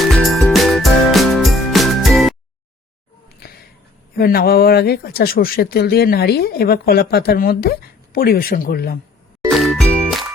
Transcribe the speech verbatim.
এবার নামাবার আগে কাঁচা সর্ষের তেল দিয়ে নাড়িয়ে এবার কলা পাতার মধ্যে পরিবেশন করলাম।